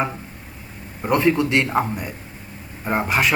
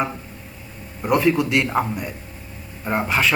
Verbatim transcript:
রফিক উদ্দিন আহমেদ এরা ভাষা